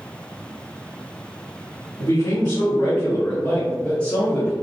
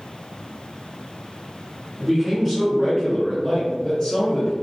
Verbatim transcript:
It became so regular at night that some of the